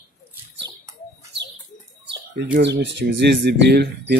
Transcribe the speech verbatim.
الجورج مش مزيز زبيل